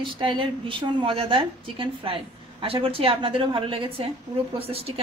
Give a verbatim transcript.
স্টাইলের ভীষণ মজাদার চিকেন ফ্রাই। আশা করছি আপনাদেরও ভালো লেগেছে। পুরো প্রসেসটি